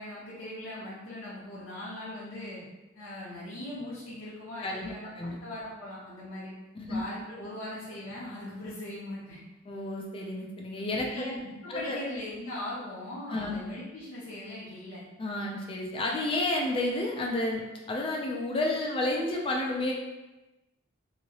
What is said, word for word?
நமக்கு தெரியல மந்த்ல நமக்கு ஒரு நாலு நாள் வந்து அ நெறைய முடிச்சுட்டு இருக்குமா கண்டிப்பா, அடுத்த கண்டிப்பா. வாரம் போலாம் அந்த மாரி. வாரத்துல ஒரு வாரம் செய்வேன். அதுக்கப்புறம் செய்ய மாட்டேன். ஓ! சரிங்க, சரிங்க. எனக்கு எனக்கு புக் படிக்கிறதுல இருந்த ஆர்வம், ஆ. அந்த மெடிடேஷன செய்றதுல எனக்கு இல்ல. ஆ சரி, சரி. அது ஏன் அந்த இது? அந்த அதுதான் நீங்க உடல் வளைஞ்சு பண்ணணுமே